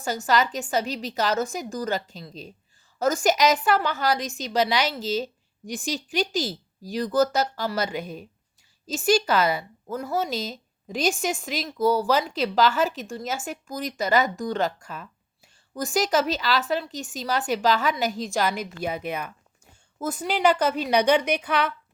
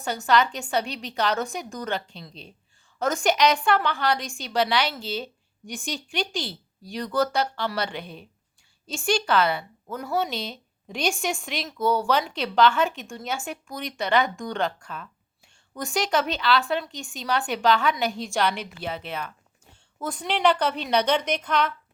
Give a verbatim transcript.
संसार के सभी विकारों से दूर रखेंगे और उसे ऐसा महान ऋषि बनाएंगे जिसकी कृति युगों तक अमर रहे। इसी कारण उन्होंने ऋषि श्रृंग को वन के बाहर की दुनिया से पूरी तरह दूर रखा। उसे कभी आश्रम की सीमा से बाहर नहीं जाने दिया गया। उसने न कभी नगर देखा